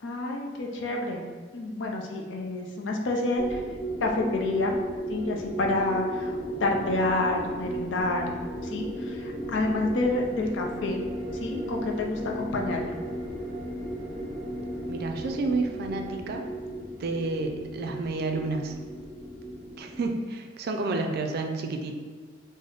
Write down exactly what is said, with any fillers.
Ay, qué chévere. Mm, Bueno, sí, es una especie de cafetería, ¿sí? Así para tardear, merendar, ¿sí? Además de- del café, ¿sí? ¿Con qué te gusta acompañarlo? Mira, yo soy muy fanática de las medialunas. Son como las croissants chiquititas.